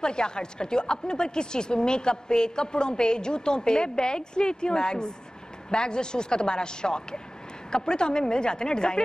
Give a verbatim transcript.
पर क्या खर्च करती हो? अपने ऊपर किस चीज पे? मेकअप पे, कपड़ों पे, जूतों पे? मैं बैग्स लेती हूँ। बैग्स बैग्स और शूज का तुम्हारा शौक है। कपड़े तो हमें मिल जाते हैं ना डिजाइन